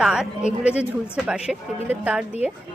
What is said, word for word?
তার, এগুলো যে ঝুলছে পাশে টেবিলের তার দিয়ে